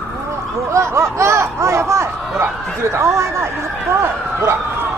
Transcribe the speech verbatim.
うわうわうわやばい。ほら崩れた。お前がやばい。ほら